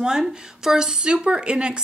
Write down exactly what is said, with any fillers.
one for a super inexpensive